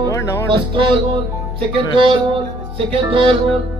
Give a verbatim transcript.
First goal, second goal, second goal.